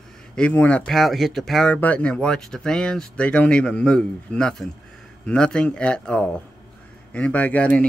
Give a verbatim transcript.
Even when I power, hit the power button and watch the fans, they don't even move. Nothing. Nothing at all. Anybody got any